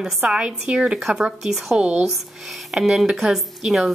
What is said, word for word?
the sides here to cover up these holes, and then because, you know,